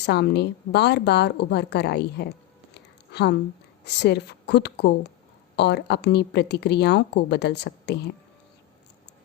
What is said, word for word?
सामने बार बार उभर कर आई है। हम सिर्फ खुद को और अपनी प्रतिक्रियाओं को बदल सकते हैं।